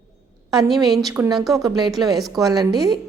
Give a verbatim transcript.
అన్నీ వేయించుకున్నాక ఒక ప్లేట్లో వేసుకోవాలండి.